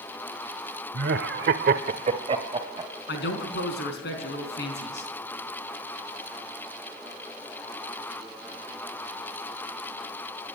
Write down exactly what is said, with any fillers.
I don't propose to respect your little fancies.